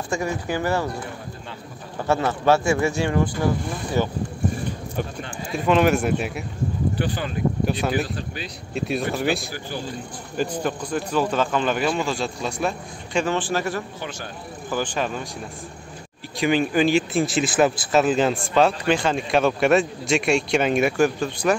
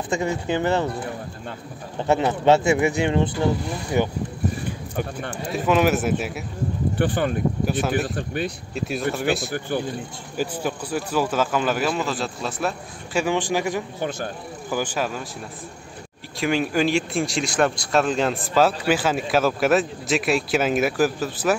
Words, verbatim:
Naftaga bir kelmedamiz mi? Faqat naft. Batarya jemini o'shlarmi? Yo'q. Faqat naft. Telefon nomeringizni ayting aka. to'qsonlik yetti yuz qirq besh yetti yuz qirq besh o'ttiz to'qqiz o'ttiz olti raqamlariga murojaat qilasizlar. Qayerda mashina akajon? Qorashahar. Qorashahar mashinasi. ikki ming o'n yettinchi yil ishlab chiqarilgan Spark mexanik korobkada J K ikki rangida ko'rib turibsizlar.